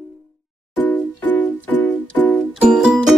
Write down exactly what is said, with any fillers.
(no speech)